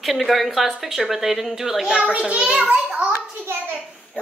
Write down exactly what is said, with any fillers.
kindergarten class picture, but they didn't do it like yeah, that for some reason. Yeah, we did it like all together.